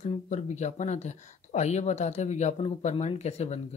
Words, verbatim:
पर विज्ञापन आते हैं। तो आइए बताते हैं विज्ञापन को परमानेंट कैसे बंद करें।